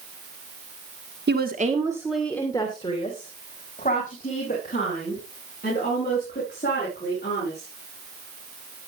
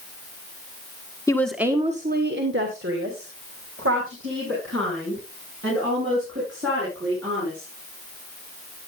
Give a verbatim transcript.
He was aimlessly industrious, crotchety but kind, and almost quixotically honest.